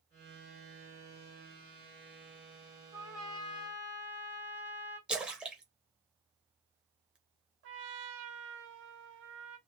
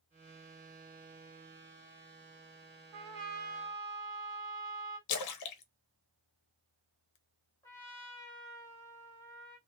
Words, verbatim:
(no speech)